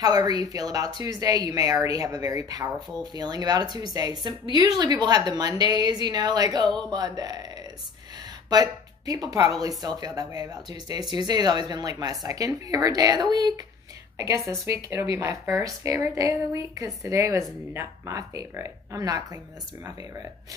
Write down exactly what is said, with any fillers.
however you feel about Tuesday. You may already have a very powerful feeling about a Tuesday. Some, usually people have the Mondays, you know, like, oh, Mondays. But people probably still feel that way about Tuesdays. Tuesday has always been like my second favorite day of the week. I guess this week it'll be my first favorite day of the week because today was not my favorite. I'm not claiming this to be my favorite.